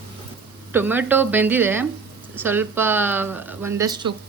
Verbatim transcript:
tomato ಬೆಂದಿದೆ, ಸ್ವಲ್ಪ ಒಂದಷ್ಟು